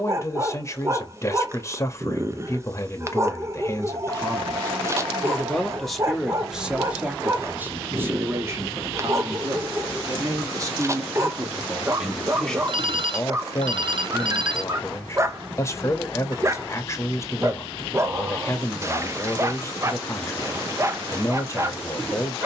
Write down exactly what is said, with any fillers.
Owing to the centuries of desperate suffering people had endured at the hands of colonists, they developed a spirit of self-sacrifice and consideration for the common good that made the scheme applicable and efficient in all forms of human cooperation. Thus, further evidence actually is developed that there having been orders to the contrary, the military will hold